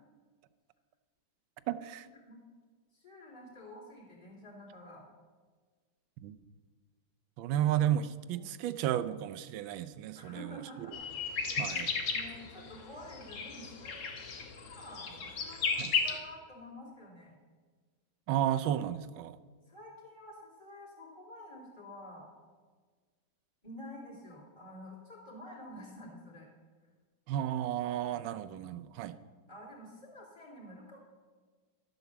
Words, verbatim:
シュールな人が多すぎて、電車の中が。うん。それはでも引きつけちゃうのかもしれないですね、それを。しはい。ね、ちょっと怖いですよ。でもそれは、さすがに過激だなって思いますけどね。ああ、そうなんですか。最近はさすがにそこまでの人はいないですよ。あの、ちょっと前の話なんで、それ。はあ、なるほど、なるほど。はい。あ、でも、住む線にもよるか